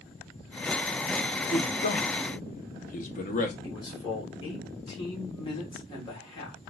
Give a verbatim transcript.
He's been arrested. It was full eighteen minutes and a half.